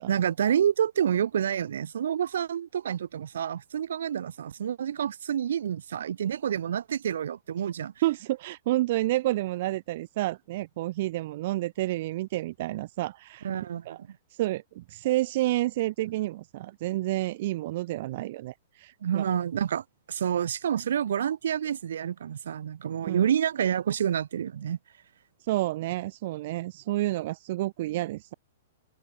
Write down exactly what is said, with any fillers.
なんか誰にとっても良くないよね。そのおばさんとかにとってもさ、普通に考えたらさ、その時間普通に家にさ、いて猫でもなっててろよって思うじゃん。そうそう。本当に猫でも撫でたりさ、ね、コーヒーでも飲んでテレビ見てみたいなさ、うん。なんか、そう、精神衛生的にもさ、全然いいものではないよね。まあ、まあ、なんか、そう、しかもそれをボランティアベースでやるからさ、なんかもうようん。りなんかややこしくなってるよね。そうね、そうね。そういうのがすごく嫌でさ。